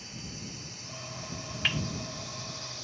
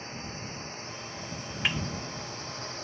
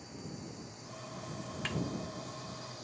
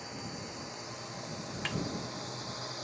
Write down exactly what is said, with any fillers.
(no speech)